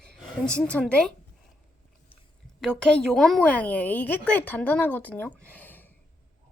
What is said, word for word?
은신처인데 이렇게 용암 모양이에요. 이게 꽤 단단하거든요.